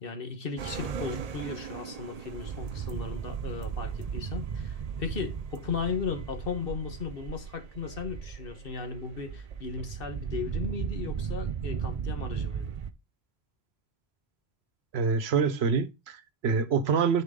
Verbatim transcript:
Yani ikili kişilik bozukluğu yaşıyor aslında filmin son kısımlarında e, fark ettiysen. Peki Oppenheimer'ın atom bombasını bulması hakkında sen ne düşünüyorsun? Yani bu bir bilimsel bir devrim miydi yoksa e, katliam aracı mıydı? Ee, şöyle söyleyeyim. Ee, Oppenheimer